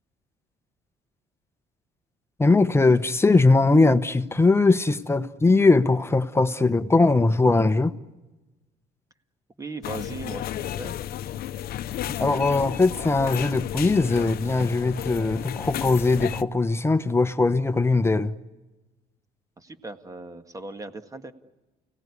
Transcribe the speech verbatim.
Et mec, euh, tu sais, je m'ennuie un petit peu. Si ça te dit, euh, pour faire passer le temps, on joue à un jeu. Oui, vas-y, moi je suis prêt. Alors, euh, en fait, c'est un jeu de quiz. Eh bien, je vais te, te proposer des propositions. Tu dois choisir l'une d'elles. Ah, super, euh, ça donne l'air d'être intéressant.